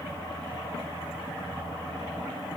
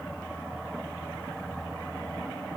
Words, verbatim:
(no speech)